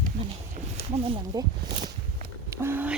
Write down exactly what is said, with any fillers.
นั่นนี่มันเป็นอย่างเด้